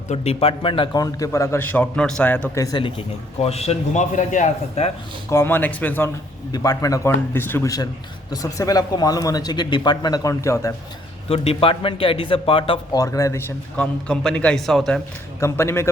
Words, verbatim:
तो department account के ऊपर अगर शॉर्ट नोट्स आया तो कैसे लिखेंगे? क्वेश्चन घुमा फिरा के आ सकता है, common expense on department account distribution. तो सबसे पहले आपको मालूम होना चाहिए कि डिपार्टमेंट अकाउंट क्या होता है। तो डिपार्टमेंट क्या, it is a part of organisation, company का हिस्सा होता है। कंपनी में